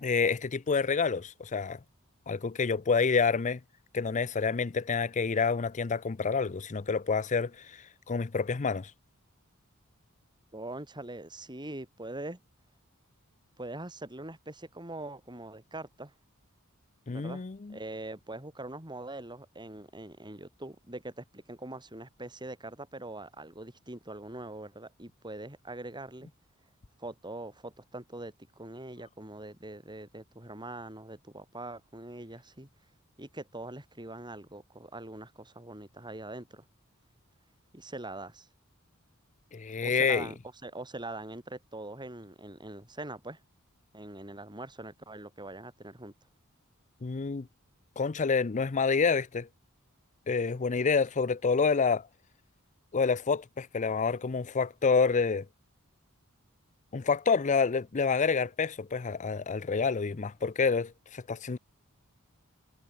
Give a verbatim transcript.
eh, este tipo de regalos. O sea, algo que yo pueda idearme, que no necesariamente tenga que ir a una tienda a comprar algo, sino que lo pueda hacer con mis propias manos. Cónchale, sí, puedes, puedes hacerle una especie como, como de carta, ¿verdad? Mm, Eh, puedes buscar unos modelos en, en, en YouTube de que te expliquen cómo hacer una especie de carta, pero a- algo distinto, algo nuevo, ¿verdad? Y puedes agregarle fotos, fotos tanto de ti con ella como de, de, de, de tus hermanos, de tu papá con ella, sí. Y que todos le escriban algo, co- algunas cosas bonitas ahí adentro. Y se la das. O se la dan, ¡Ey! o se, o se la dan entre todos en, en, en la cena, pues. En, en el almuerzo, en el que, va- lo que vayan a tener juntos. Mm, cónchale, no es mala idea, ¿viste? Eh, es buena idea, sobre todo lo de la, lo de la foto, pues que le va a dar como un factor, eh, un factor, le, le- le va a agregar peso, pues, a- a- al regalo y más porque se está haciendo.